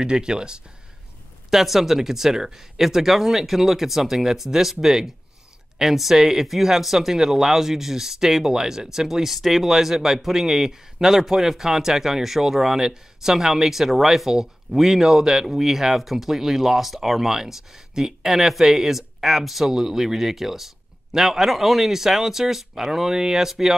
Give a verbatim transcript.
ridiculous. That's something to consider. If the government can look at something that's this big and say, if you have something that allows you to stabilize it, simply stabilize it by putting a, another point of contact on your shoulder on it, somehow makes it a rifle, we know that we have completely lost our minds. The N F A is absolutely ridiculous. Now, I don't own any silencers. I don't own any S B R.